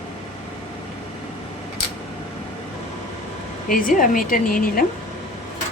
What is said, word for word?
এই যে আমি এটা নিয়ে নিলাম,